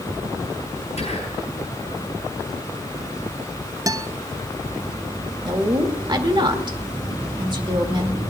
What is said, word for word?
No, I do not, answered the old man.